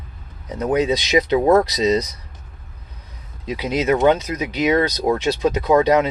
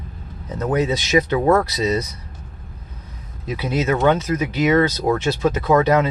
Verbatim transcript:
And the way this shifter works is you can either run through the gears or just put the car down